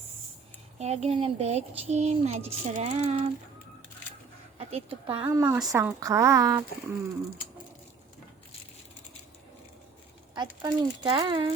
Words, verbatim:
Lagyan na ng bechin, magic sarap. At ito pa ang mga sangkap. Mm. At paminta.